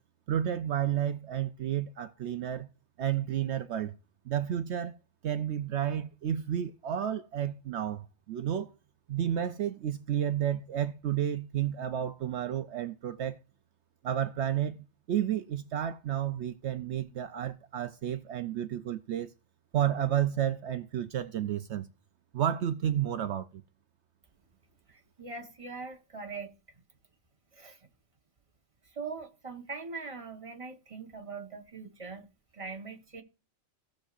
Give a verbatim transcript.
protect wildlife, and create a cleaner and greener world. The future can be bright if we all act now. You know, the message is clear that act today, think about tomorrow, and protect our planet. If we start now, we can make the earth a safe and beautiful place for ourselves and future generations. What do you think more about it? Yes, you are correct. So, sometime uh, when I think about the future, climate change